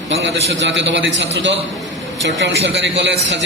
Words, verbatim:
বাংলাদেশের জাতীয়তাবাদী ছাত্রদল, চট্টগ্রাম সরকারি কলেজ